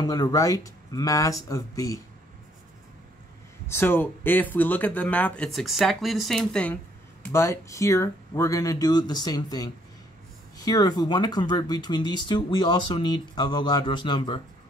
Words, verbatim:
I'm going to write mass of B. So if we look at the map, it's exactly the same thing, but here we're going to do the same thing. Here, if we want to convert between these two, we also need Avogadro's number.